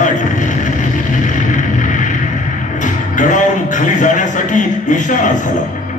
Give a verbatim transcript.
गडावरून खाली जाण्यासाठी इशारा झाला.